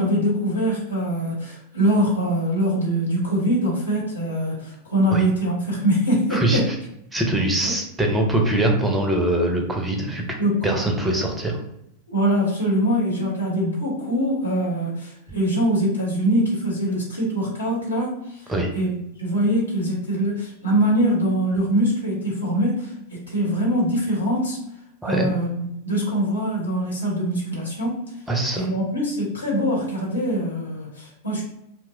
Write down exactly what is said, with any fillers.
J'avais découvert euh, lors, euh, lors de- du Covid, en fait, euh, qu'on avait Oui, été enfermé. oui. C'est devenu s- tellement populaire pendant le, le Covid, vu que Le personne ne pouvait sortir. Voilà, absolument. Et j'ai regardé beaucoup euh, les gens aux États-Unis qui faisaient le street workout là. Oui, Et je voyais qu'ils étaient, le- la manière dont leurs muscles étaient formés était vraiment différente ouais, euh, de ce qu'on voit dans les salles de musculation. ouais, c'est Et ça. en plus, c'est très beau à regarder. euh, moi, je